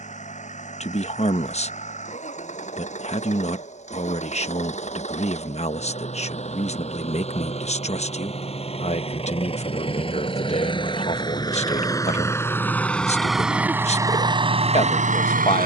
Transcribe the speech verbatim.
to be harmless. But have you not already shown a degree of malice that should reasonably make me distrust you? I continued for the remainder of the day in my hovel in a state of utter and stupid despair. Heaven was fire.